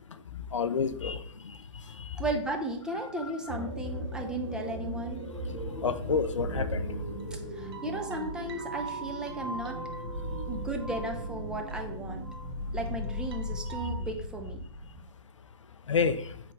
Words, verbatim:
Always, bro. Well, buddy, can I tell you something I didn't tell anyone? Of course, what happened? You know, sometimes I feel like I'm not good enough for what I want. Like my dreams is too big for me. Hey,